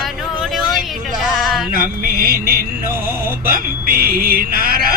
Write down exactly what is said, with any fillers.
నమ్మి నిన్ను పంపినారా